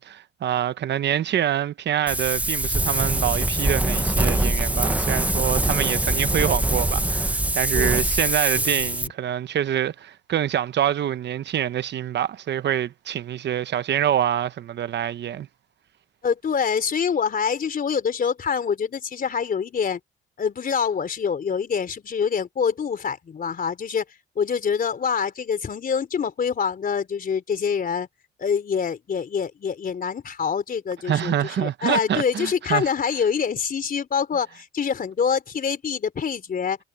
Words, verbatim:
啊、呃可能年轻人偏爱的并不是他们老一批的那些演员吧，虽然说他们也曾经辉煌过吧，但是现在的电影可能确实更想抓住年轻人的心吧，所以会请一些小鲜肉啊什么的来演。呃，对，所以我还就是我有的时候看，我觉得其实还有一点，呃，不知道我是有有一点是不是有点过度反应了哈，就是我就觉得哇，这个曾经这么辉煌的，就是这些人，呃，也也也也也难逃这个就是就是哎，对，就是看的还有一点唏嘘，包括就是很多 T V B 的配角。